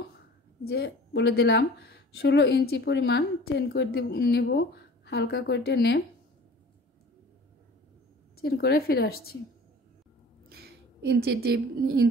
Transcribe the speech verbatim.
যে বলে দিলাম ষোলো ইঞ্চি পরিমাণ চেন করে নেব, হালকা করে টেনে চেন করে ফিরে আসছি। ইঞ্চি টিপ